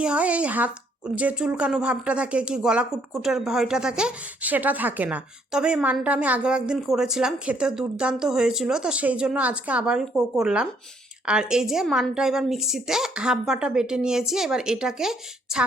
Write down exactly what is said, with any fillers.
কি হয়, এই হাত যে চুলকানো ভাবটা থাকে, কি গলা কুটকুটের ভয়টা থাকে, সেটা থাকে না। তবে এই মানটা আমি আগেও একদিন করেছিলাম, খেতে দুর্দান্ত হয়েছিল, তো সেই জন্য আজকে আবারই করলাম। আর এই যে মানটা এবার মিক্সিতে হাফ বাটা বেটে নিয়েছি। এবার এটাকে